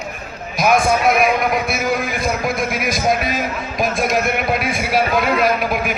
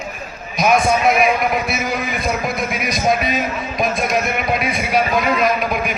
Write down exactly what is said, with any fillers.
हा सामना ground number तीन वर होईल. सरपंच दिनेश पाटील, पंच गजानन पाटील, श्रीकांत पाटील ग्राउंड नंबर तीन.